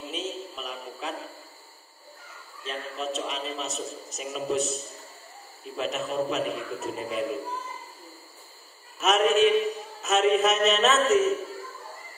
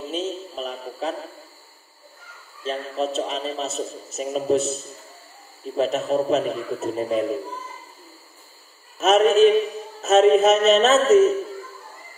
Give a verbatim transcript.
ini melakukan yang kocokane masuk, sing nembus ibadah korban iki kudune melu. Hari ini, hari hanya nanti